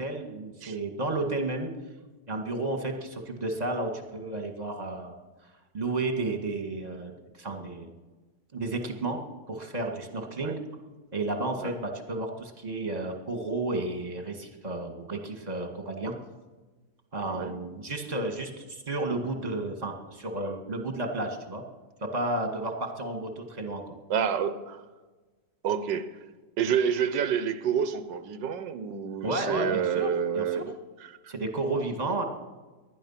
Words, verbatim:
C'est dans l'hôtel même. Il y a un bureau en fait qui s'occupe de ça, là où tu peux aller voir euh, louer des, des, euh, enfin, des, des équipements pour faire du snorkeling. Et là-bas, en fait, bah, tu peux voir tout ce qui est euh, coraux et récifs, euh, récifs euh, coralliens. Euh, juste, juste sur le bout de, enfin, sur euh, le bout de la plage, tu vois. Tu vas pas devoir partir en moto très loin, quoi. Ah, ok. Et je, et je veux dire, les, les coraux sont encore vivants ou Ouais, c'est, ouais, bien sûr, bien sûr. euh, C'est des coraux vivants.